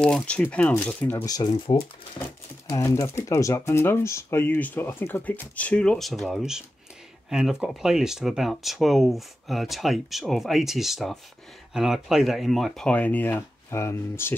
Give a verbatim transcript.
for two pounds, I think they were selling for, and I picked those up, and those I used, I think I picked up two lots of those, and I've got a playlist of about twelve uh, tapes of eighties stuff, and I play that in my Pioneer um, system.